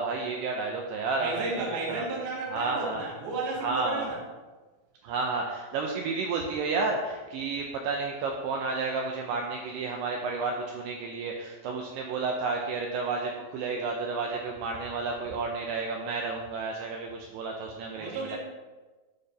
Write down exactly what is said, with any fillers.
भाई ये क्या डायलॉग था यार। हाँ हाँ हाँ हाँ, जब उसकी बीवी बोलती है यार कि पता नहीं कब कौन आ जाएगा मुझे मारने के लिए, हमारे परिवार को छूने के लिए, तब उसने बोला था कि अरे दरवाजे को खुलेगा, दरवाजे पे मारने वाला कोई और नहीं रहेगा, मैं रहूंगा, ऐसा करके कुछ बोला था उसने अंग्रेजी में।